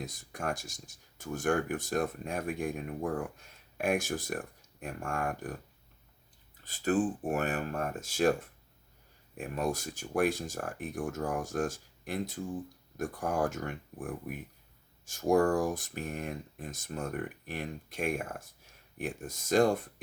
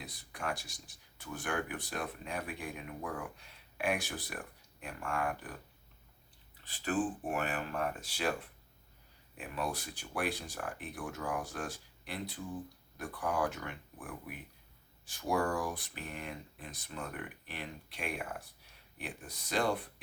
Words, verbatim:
consciousness to observe yourself and navigate in the world. Ask yourself, am I the stew or am I the chef? In most situations, our ego draws us into the cauldron where we swirl, spin, and smother in chaos. Yet the self